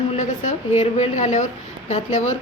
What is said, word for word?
मुलं कसं hair belt घाल्यावर घातल्यावर